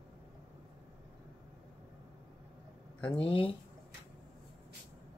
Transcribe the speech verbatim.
何？